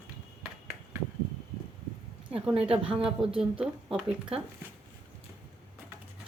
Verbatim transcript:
এখন এটা ভাঙা পর্যন্ত অপেক্ষা।